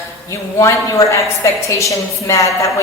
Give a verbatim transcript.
You want your expectations met. That way